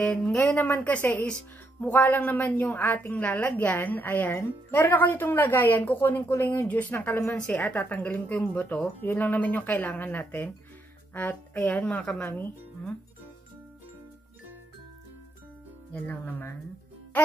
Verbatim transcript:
And ngayon naman kasi is mukha lang naman yung ating lalagyan. Ayan. Meron ako itong lagayan. Kukunin ko lang yung juice ng kalamansi at tatanggalin ko yung buto. Yun lang naman yung kailangan natin. At ayan mga kamami. Hmm? Yan lang naman.